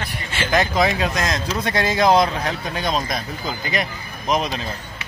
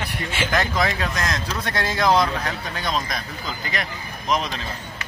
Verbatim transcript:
Tag coin करते हैं, जरूर से करिएगा और हेल्प करने का मांगता है। बिल्कुल ठीक है, बहुत बहुत धन्यवाद।